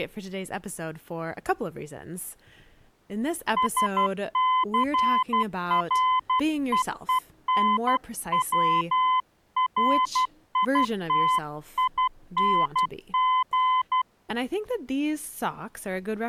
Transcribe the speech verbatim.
for today's episode for a couple of reasons. In this episode, we're talking about being yourself, and more precisely, which version of yourself do you want to be? And I think that these socks are a good